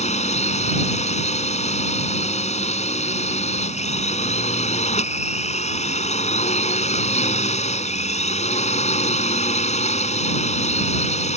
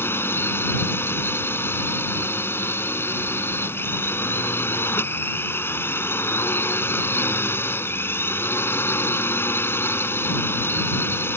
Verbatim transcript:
(no speech)